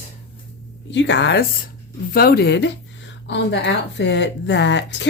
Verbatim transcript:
you guys voted on the outfit that